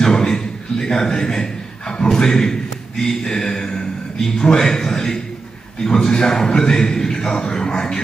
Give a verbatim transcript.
legate ahimè a problemi di, eh, di influenza, li, li consideriamo presenti perché tra l'altro abbiamo anche